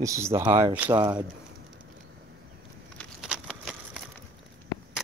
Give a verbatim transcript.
This is the higher side.